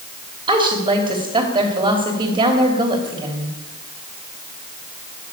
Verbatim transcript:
I should like to stuff their philosophy down their gullets again.